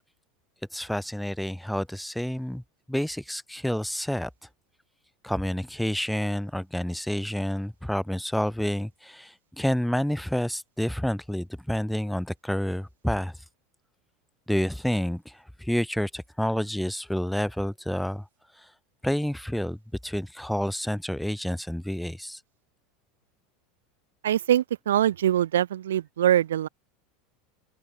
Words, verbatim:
It's fascinating how the same basic skill set communication, organization, problem solving can manifest differently depending on the career path. Do you think future technologies will level the playing field between call center agents and V As? I think technology will definitely blur the line.